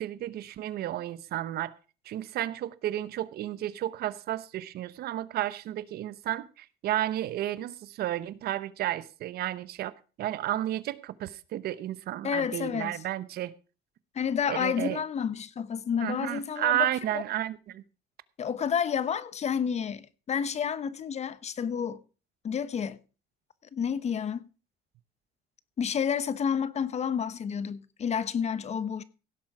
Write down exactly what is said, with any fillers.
seni de düşünemiyor o insanlar. Çünkü sen çok derin, çok ince, çok hassas düşünüyorsun ama karşındaki insan yani e, nasıl söyleyeyim tabiri caizse yani şey yap, yani anlayacak kapasitede insanlar Evet, değiller evet. bence. Hani daha E, aydınlanmamış hı kafasında. Bazı hı, insanlar aynen bakıyor. aynen. Ya o kadar yavan ki hani ben şeyi anlatınca işte bu diyor ki neydi ya? Bir şeyleri satın almaktan falan bahsediyorduk. İlaç milaç o bu.